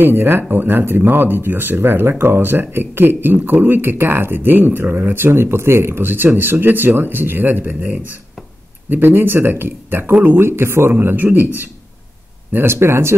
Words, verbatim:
genera, o in altri modi di osservare la cosa, è che in colui che cade dentro la relazione di potere in posizione di soggezione si genera dipendenza. Dipendenza da chi? Da colui che formula il giudizio, nella speranza